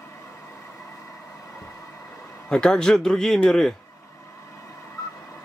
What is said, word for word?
А как же другие миры?